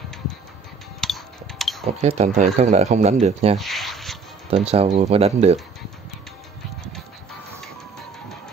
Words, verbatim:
Ok, tạm thời không đã không đánh được nha. Tên sau vừa mới đánh được.